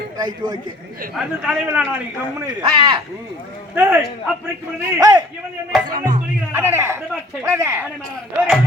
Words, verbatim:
right okay அது தலைவில நாளைக்கு கம்முனு இரு டேய் அப்படிக்கு நீ இவன் என்ன சொல்ல சொல்கிறான் அடடே அடடே